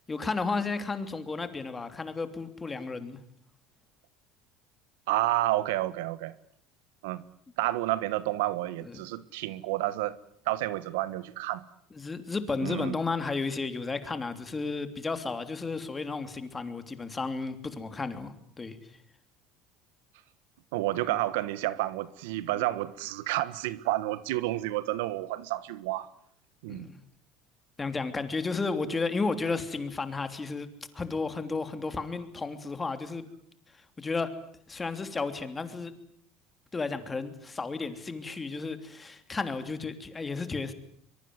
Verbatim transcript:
有看的话，现在看中国那边的吧，看那个不不良人。啊 ，OK OK OK， 嗯，大陆那边的动漫我也只是听过，但是到现在为止都还没有去看。日日本日本动漫还有一些有在看啊，只是比较少啊，就是所谓的那种新番，我基本上不怎么看了。对。我就刚好跟你相反，我基本上我只看新番，我旧东西我真的我很少去挖。嗯。这样讲，感觉就是我觉得，因为我觉得新番它其实很多很多很多方面同质化，就是我觉得虽然是消遣，但是对我来讲可能少一点兴趣，就是看了我就觉得也是觉得